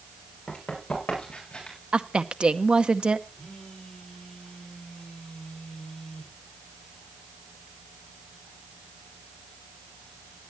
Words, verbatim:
Affecting, wasn't it?